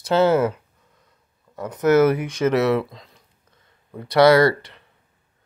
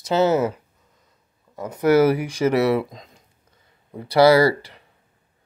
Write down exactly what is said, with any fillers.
time. I feel he should have retired